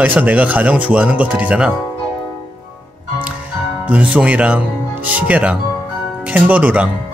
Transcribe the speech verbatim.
그래서 내가 가장 좋아하는 것들이잖아. 눈송이랑 시계랑 캥거루랑